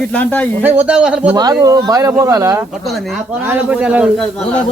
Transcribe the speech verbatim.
ఇట్లా అంటా బయట పోగాల